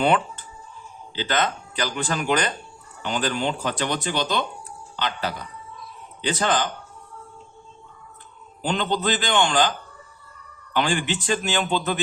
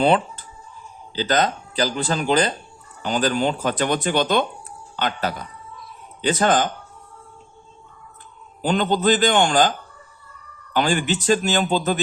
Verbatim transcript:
মোট এটা ক্যালকুলেশন করে আমাদের মোট খরচা পড়ছে কত, আট টাকা। এছাড়া অন্য পদ্ধতিতেও আমরা আমরা যদি বিচ্ছেদ নিয়ম পদ্ধতি